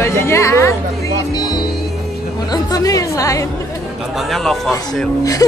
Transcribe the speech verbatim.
bajunya ini mau nontonnya yang lain, nontonnya Love for Sale.